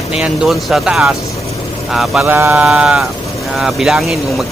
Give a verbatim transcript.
na yan doon sa taas uh, para uh, bilangin kung mag